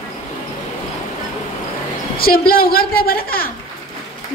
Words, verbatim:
शिंपलं उघडते बरं का.